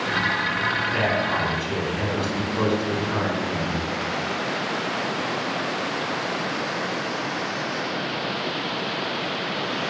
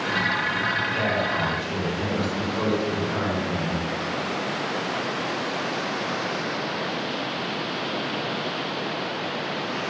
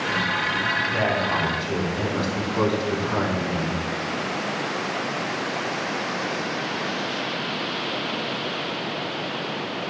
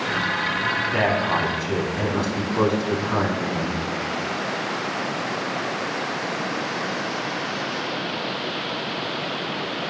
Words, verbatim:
That object that must be close to the current plane.